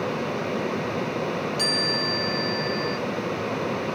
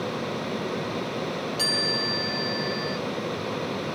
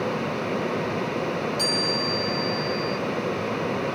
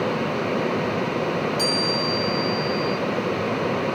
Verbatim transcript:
(no speech)